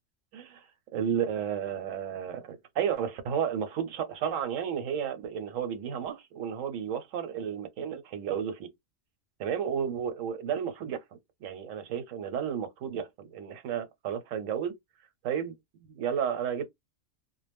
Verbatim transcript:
ال- آه، ايوه، بس هو المفروض ش- شرعا يعني ان هي ان هو بيديها مهر، وان هو بيوفر المكان اللي هيتجوزوا فيه. تمام، و- و- وده اللي المفروض يحصل. يعني انا شايف ان ده اللي المفروض يحصل، ان احنا خلاص هنتجوز. طيب، يلا انا جبت